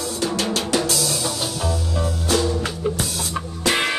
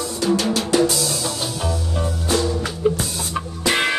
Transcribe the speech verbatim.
(no speech)